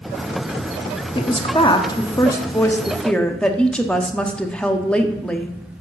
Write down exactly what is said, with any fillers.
It was Kraft who first voiced the fear that each of us must have held latently